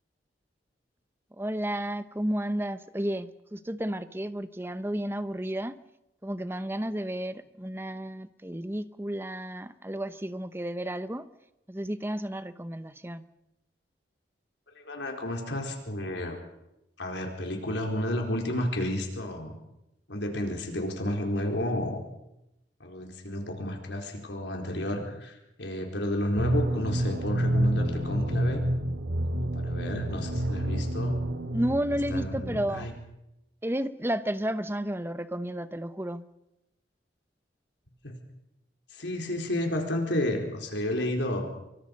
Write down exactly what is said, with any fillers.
Hola, ¿cómo andas? Oye, justo te marqué porque ando bien aburrida, como que me dan ganas de ver una película, algo así, como que de ver algo. No sé si tengas una recomendación. Hola Ivana, ¿cómo estás? Eh, a ver, películas, una de las últimas que he visto, depende si te gusta más lo nuevo o algo del cine un poco más clásico, anterior, eh, pero de lo nuevo, no sé, puedo recomendarte Cónclave como para ver, no sé si la has visto. No, no lo he Está, visto, pero ay, eres la tercera persona que me lo recomienda, te lo juro. sí, sí, sí, es bastante, o sea, yo he leído.